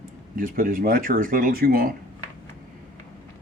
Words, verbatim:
Just put as much or as little as you want.